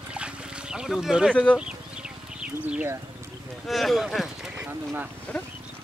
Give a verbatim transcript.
Tuh dari sego. Dulu ya. Anu nah.